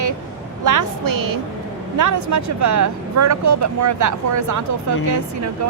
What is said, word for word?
Lastly, not as much of a vertical, but more of that horizontal focus, mm-hmm. you know, going